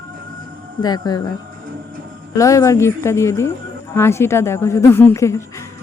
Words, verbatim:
দেখো এবার লো এবার গিফটটা দিয়ে দিই। হাসিটা দেখো শুধু মুখের।